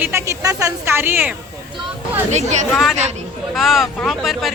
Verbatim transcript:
पिता कितना संस्कारी है, हाँ पाँव पर पर